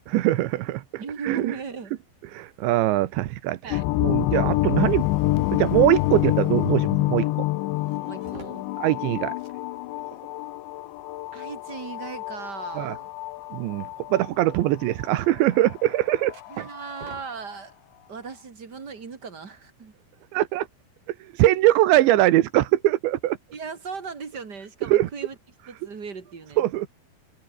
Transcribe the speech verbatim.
ああ、確かに。はい。じゃあ、あと何、じゃあもう一個って言ったらどう、どうしますもう一個。もう一個。愛知以外。愛知以外か。あ、うん、まだ他の友達ですか？いやー、私自分の犬かな。戦力外じゃないですか。いや、そうなんですよね。しかも食いぶち一つ増えるっていうね。そう